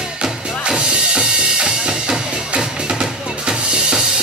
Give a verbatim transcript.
(no speech)